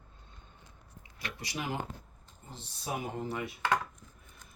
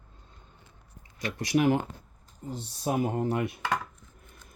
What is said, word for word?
Так, почнемо з самого